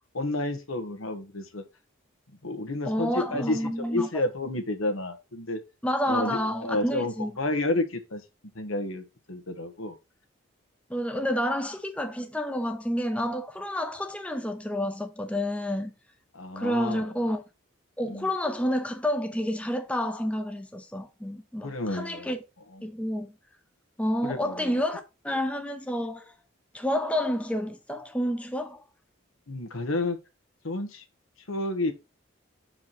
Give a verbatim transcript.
온라인 수업을 하고 그래서 뭐 우리는 어, 손짓발짓이 좀 어, 있어야 도움이 되잖아. 근데 맞아, 어, 맞아. 안 어, 좀 되지. 공부하기 어렵겠다 싶은 생각이 들더라고. 맞아. 근데 나랑 시기가 비슷한 것 같은 게 나도 코로나 터지면서 들어왔었거든. 아, 그래가지고 어, 음, 코로나 전에 갔다 오기 되게 잘했다 생각을 했었어. 음, 막 그러면서 하늘길 어, 이고 어, 어때 그랬구나. 유학생활 하면서 좋았던 기억 있어? 좋은 추억? 음, 가장 좋은 추- 추억이